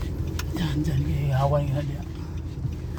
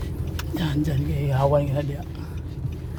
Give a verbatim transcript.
Yan, dyan kay Hawan nga diya.